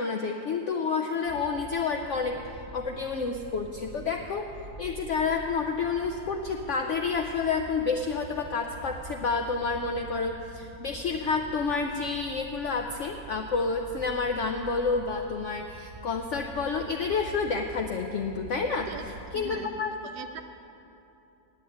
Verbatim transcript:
শোনা যায়, কিন্তু ও আসলে ও নিজেও আর কি অনেক অটোটিউন ইউজ করছে। তো দেখো এই যে যারা এখন অটোটিউন ইউজ করছে তাদেরই আসলে এখন বেশি হয়তো বা কাজ পাচ্ছে, বা তোমার মনে করো বেশিরভাগ তোমার যে এগুলো আছে সিনেমার গান বলো বা তোমার কনসার্ট বলো এদেরই আসলে দেখা যায় কিন্তু, তাই না? কিন্তু তোমার